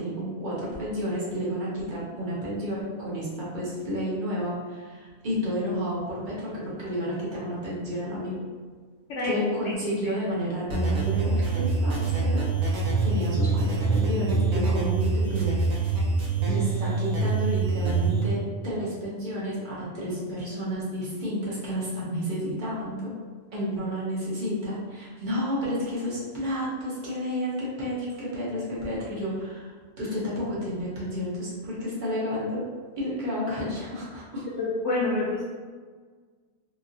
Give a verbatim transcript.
tengo cuatro pensiones y le van a quitar una pensión con esta pues ley nueva y todo enojado por Petro que porque le iban a quitar una pensión a mí que consiguió de manera no legal porque al parecer tenía sus cuatro pensiones y yo como le está quitando literalmente tres pensiones a tres personas distintas que la están necesitando. Él no la necesita. No, pero es que eso es plata, es que veas, que Petro, es que Petro, es que Petro. Y yo, usted tampoco tiene pensión, entonces ¿por qué está alegando? Y se quedaba callado. Bueno, me gusta.